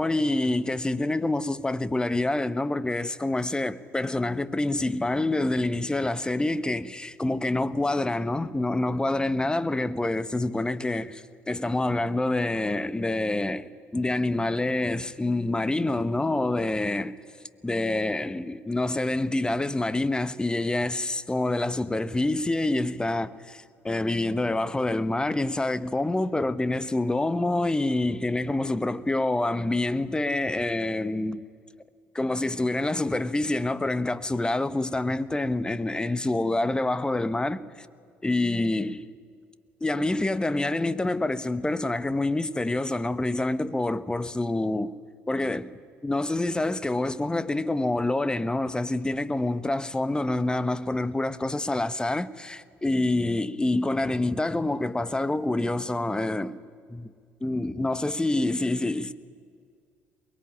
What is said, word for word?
Y que sí tiene como sus particularidades, ¿no? Porque es como ese personaje principal desde el inicio de la serie que como que no cuadra, ¿no? No, no cuadra en nada porque pues se supone que estamos hablando de, de, de animales marinos, ¿no? O de, de, no sé, de entidades marinas y ella es como de la superficie y está eh, viviendo debajo del mar, quién sabe cómo, pero tiene su domo y tiene como su propio ambiente, eh, como si estuviera en la superficie, ¿no? Pero encapsulado justamente en, en, en su hogar debajo del mar. Y, y a mí, fíjate, a mí Arenita me pareció un personaje muy misterioso, ¿no? Precisamente por, por su... porque no sé si sabes que Bob Esponja tiene como lore, ¿no? O sea, sí tiene como un trasfondo, no es nada más poner puras cosas al azar. Y, y con Arenita como que pasa algo curioso. Eh, no sé si, si, si,